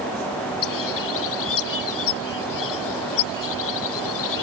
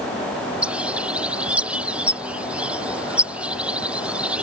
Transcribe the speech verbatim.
(no speech)